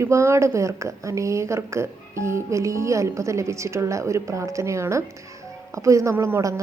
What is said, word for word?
ഒരുപാട് പേർക്ക് അനേകർക്ക് ഈ വലിയ അത്ഭുതം ലഭിച്ചിട്ടുള്ള ഒരു പ്രാർത്ഥനയാണ്. അപ്പോൾ ഇത് നമ്മൾ മുടങ്ങാതെ